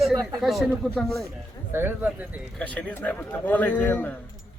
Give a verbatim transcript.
कशाने चांगलं आहे सगळेच जाते ते कशानेच नाही फक्त बोलायचं ना.